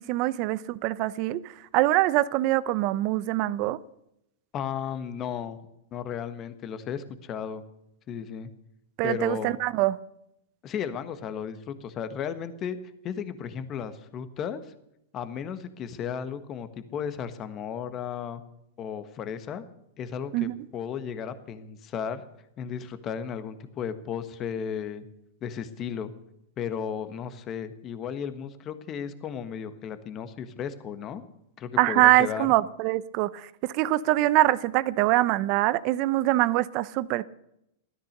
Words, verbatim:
Y se ve súper fácil. ¿Alguna vez has comido como mousse de mango? Ah, no, no realmente, los he escuchado, sí, sí, sí, ¿Pero te gusta el pero mango? sí, el mango, o sea, lo disfruto, o sea, realmente, fíjate que, por ejemplo, las frutas, a menos de que sea algo como tipo de zarzamora o fresa, es algo que Ujú. puedo llegar a pensar en disfrutar en algún tipo de postre de ese estilo, pero no sé, igual y el mousse creo que es como medio gelatinoso y fresco, ¿no? Creo que podría Ajá, es quedar. como fresco. Es que justo vi una receta que te voy a mandar. Ese mousse de mango está súper